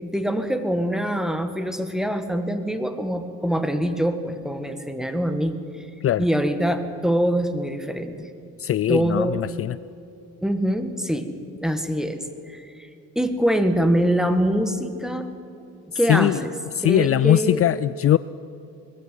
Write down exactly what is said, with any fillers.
digamos que con una filosofía bastante antigua como, como aprendí yo, pues como me enseñaron a mí. Y Claro. ahorita todo es muy diferente. Sí, no, me Todo, imagino. ujú, sí, así es. Y cuéntame, la música, ¿qué Sí, haces? sí, en ¿Qué, la música qué? yo